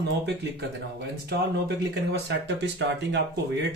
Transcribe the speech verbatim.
No पे click कर देना होगा। इंस्टॉल नो पे क्लिक करने के बाद सेटअप स्टार्टिंग आपको वेट